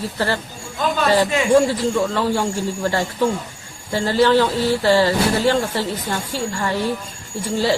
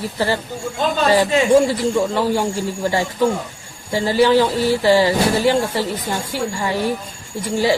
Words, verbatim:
Kita bon ke jingdo long yang gini badai ketung. Dan liang yang i, dan liang keseng isian si hai, jingle